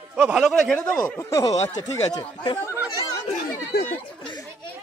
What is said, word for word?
ও ভালো করে ঘেরে দেবো? আচ্ছা ঠিক আছে।